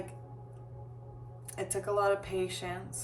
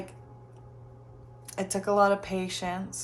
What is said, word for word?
it took a lot of patience.